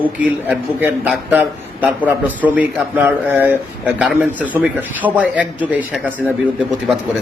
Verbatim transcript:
উকিল, advocate, doctor, তারপর আপনার শ্রমিক, আপনার গার্মেন্টসের শ্রমিকরা সবাই একযোগে এই শেখ হাসিনার বিরুদ্ধে প্রতিবাদ করে।